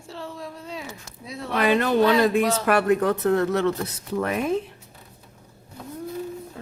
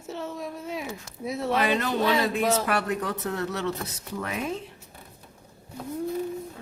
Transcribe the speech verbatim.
Look at all the way over there. There's a lot I know of one of these probably go to the little display.